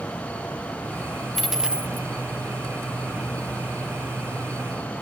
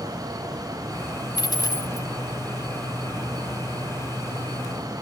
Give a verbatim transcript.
(no speech)